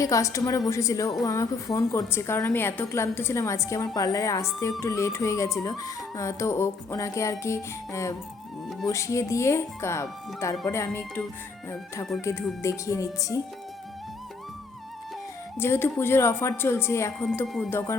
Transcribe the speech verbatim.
কাস্টমারও বসেছিল, ও আমাকে ফোন করছে কারণ আমি এত ক্লান্ত ছিলাম আজকে আমার পার্লারে আসতে একটু লেট হয়ে গেছিলো। তো ও ওনাকে আর কি বসিয়ে দিয়ে তারপরে আমি একটু ঠাকুরকে ধূপ দেখিয়ে নিচ্ছি। যেহেতু পুজোর অফার চলছে এখন তো দোকান